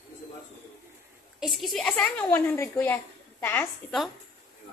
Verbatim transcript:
Excuse me, asan yung one hundred, kuya? Taas? Ito?